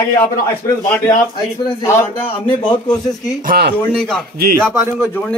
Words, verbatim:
आगे आप एक्सपीरियंस बांटे आप एक्सपीरियंस बांटा हमने बहुत कोशिश की हाँ। जोड़ने का व्यापारियों को जोड़ने